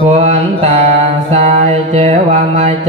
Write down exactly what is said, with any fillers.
ควรตาสายเจวามา